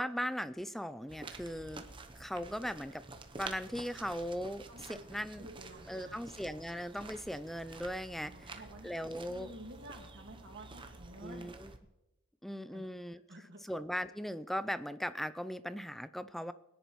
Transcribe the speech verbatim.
บ้านหลังที่สองเนี่ยคือเขาก็แบบเหมือนกับตอนนั้นที่เขาเสียนั่นเออต้องเสียเงินเออต้องไปเสียเงินด้วยไงแล้วอืมอืมๆส่วนบ้านที่หนึ่งก็แบบเหมือนกับอ่าก็มีปัญหาก็เพราะว่า